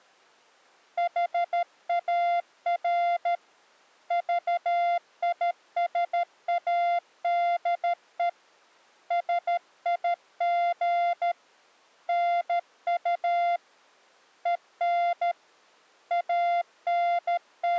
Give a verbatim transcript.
(no speech)